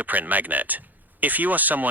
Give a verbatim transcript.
print magnet. If you are someone